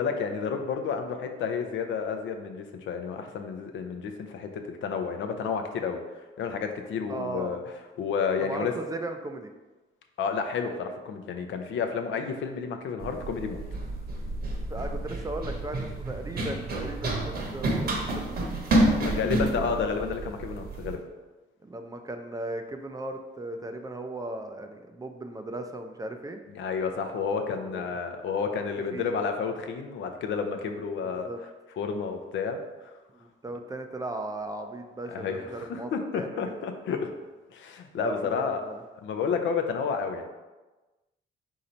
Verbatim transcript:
بالك يعني ذا روك برضو عنده حته هي زياده ازيد من جيسون شويه، يعني هو احسن من من جيسون في حته التنوع، يعني هو بيتنوع كتير قوي، بيعمل حاجات كتير و... اه ويعني هو ومعروف لسه. ازاي بيعمل كوميدي. اه لا حلو بصراحه في الكوميدي، يعني كان في افلامه اي فيلم ليه مع كيفن هارت كوميدي موت. انا كنت لسه اقول لك في واحد اسمه تقريبا تقريبا غالبا ده اه ده غالبا ده اللي كان مع كيفن هارت غالبا. لما كان كيفن هارت تقريبا هو يعني بوب المدرسة ومش عارف ايه. ايوه صح، وهو كان آه، وهو كان اللي بيتضرب على وفيه قفاه تخين، وبعد كده لما كبروا آه، بالظبط. فورمه وبتاع. ده والتاني طلع عبيط باشا ده ايوه مش عارف موظف يعني كده. لا لا بصراحه، لا ما بقول لك هو بيتنوع قوي يعني.